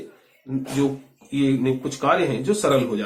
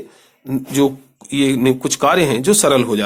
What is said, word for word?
जो ये कुछ कार्य हैं जो सरल हो जाते हैं।